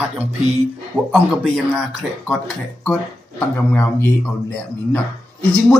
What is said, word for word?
yang pi wa ong ka be yang nga kre kot kre kot pangam ngam ye au le mi na ijing